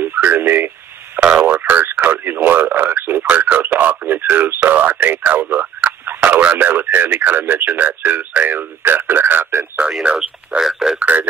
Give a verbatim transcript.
recruited me. Uh, one first coach, he's one uh, the first coach to offer me too. So I think that was a uh, when I met with him, he kind of mentioned that too, saying it was destined to happen. So you know, like I said, it's crazy.